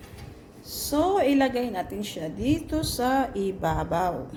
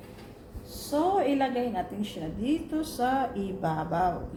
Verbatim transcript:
So, ilagay natin siya dito sa ibabaw.